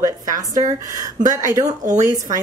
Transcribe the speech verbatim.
bit faster, but I don't always find